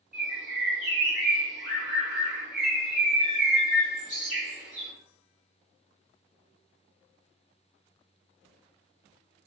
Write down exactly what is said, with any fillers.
(no speech)